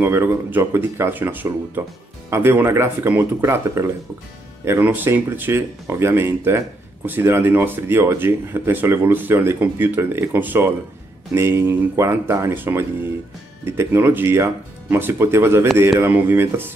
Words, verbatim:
il vero gioco di calcio in assoluto. Aveva una grafica molto curata per l'epoca, erano semplici ovviamente, considerando i nostri di oggi. Penso all'evoluzione dei computer e console nei quaranta anni insomma di, di tecnologia, ma si poteva già vedere la movimentazione